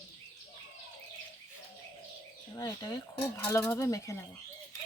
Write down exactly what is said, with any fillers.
এবার এটাকে খুব ভালোভাবে মেখে নেব।